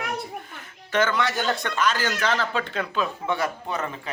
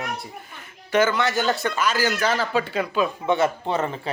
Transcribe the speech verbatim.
तर माझ्या लक्षात आर्यन जा ना पटकन पळ बघा पोरानं काय